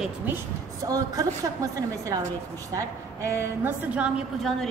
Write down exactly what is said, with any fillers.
etmiş. O kalıp çakmasını mesela öğretmişler. Ee, nasıl cam yapılacağını öğretmişler.